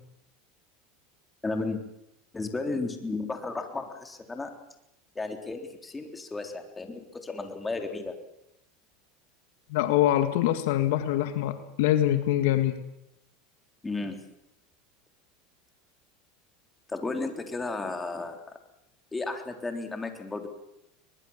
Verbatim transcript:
انا بالنسبه لي البحر الاحمر بحس ان انا يعني كاني في بسين بس واسع، فاهمني؟ من كتر ما إن الميه جميله. لا، هو على طول أصلا البحر الأحمر لازم يكون جميل. امم طب قول لي انت كده، ايه احلى تاني اماكن برضو